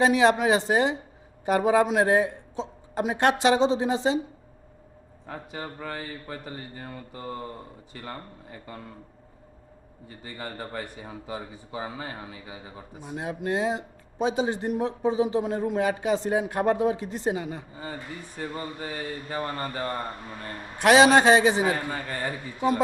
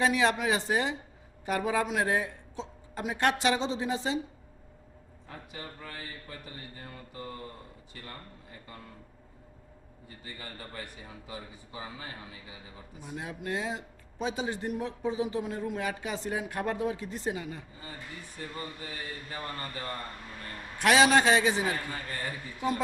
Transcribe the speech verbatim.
নিয়ে আপনার কাছে, তারপর আপনার আপনি কাজ ছাড়া কতদিন আছেন? আচ্ছা, প্রায় পঁয়তাল্লিশ দিনের মতো ছিলাম। এখন যেতে কাজটা পাইছি, এখন তো আর কিছু করার নাই, এখন এই কাজটা করতেছি। মানে আপনি পঁয়তাল্লিশ দিন পর্যন্ত মানে রুমে আটকা ছিলেন, খাবার দাবার কি দিছে? না না দিছে বলতে দেওয়া না দেওয়া, মানে খায়া না খায়া গেছেন আর কি।